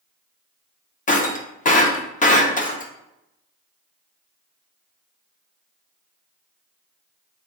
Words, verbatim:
(no speech)